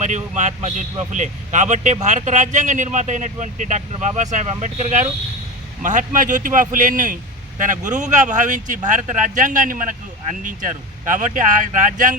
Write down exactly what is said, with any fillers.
మరియు మహాత్మా జ్యోతిబా ఫులే. కాబట్టే భారత రాజ్యాంగ నిర్మాత అయినటువంటి డాక్టర్ బాబాసాహెబ్ అంబేద్కర్ గారు మహాత్మా జ్యోతిబా ఫులేని తన గురువుగా భావించి భారత రాజ్యాంగాన్ని మనకు అందించారు. కాబట్టి ఆ రాజ్యాంగ